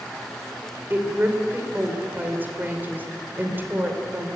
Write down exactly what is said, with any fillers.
It gripped the boat by its branches and tore it from